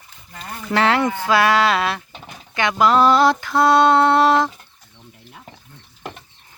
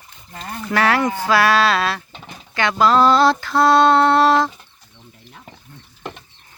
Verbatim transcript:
นางฟ้ากะบ่ท้อ